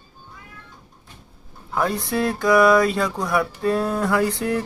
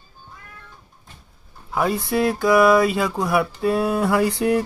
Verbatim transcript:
はい、正解。ひゃくはってん。はい、正